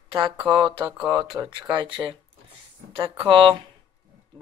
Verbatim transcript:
tako, tako, to czekajcie, tako,